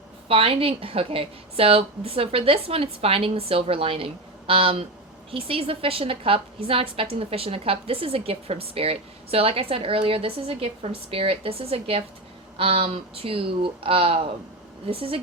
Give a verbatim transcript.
Finding, okay, so so for this one, it's finding the silver lining. Um, he sees the fish in the cup. He's not expecting the fish in the cup. This is a gift from Spirit. So like I said earlier, this is a gift from Spirit. This is a gift um, to, uh, this is a